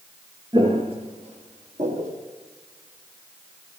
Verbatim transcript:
(no speech)